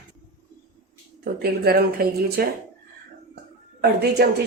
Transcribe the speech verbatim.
તો તેલ ગરમ થઈ ગયું છે. અડધી ચમચી